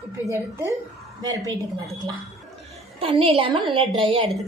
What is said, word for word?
இப்போ இதை எடுத்து வேறு பிளேட்டுக்கு மாற்றிக்கலாம். தண்ணி இல்லாமல் நல்லா ட்ரையாக எடுத்துக்கலாம்.